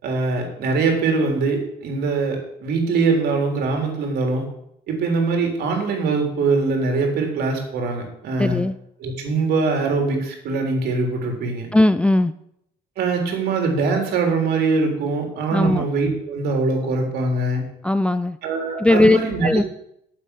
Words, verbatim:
அ நெறைய பேர் வந்து இந்த வீட்லயே இருந்தாலும், கிராமத்துல இருந்தாலும், இப்ப இந்த மாரி ஆன்லைன் வகுப்புகள்ல நெறைய பேர் கிளாஸ் போறாங்க. அ சரி. ஜும்பா, ஏரோபிக்ஸ் இப்படிலாம் நீங்க கேள்விப்பட்டிருப்பீங்க. ம், ம். அ சும்மா அது டான்ஸ் ஆடுற மாரியே இருக்கும். ஆனா ஆமா, நம்ம வெயிட் வந்து அவ்வளோ குறைப்பாங்க. ஆமாங்க. அ இப்ப அது வெளி மாரி நெறைய